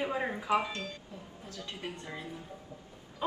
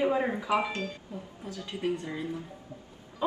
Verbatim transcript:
Water and coffee. Well, those are two things that are in them.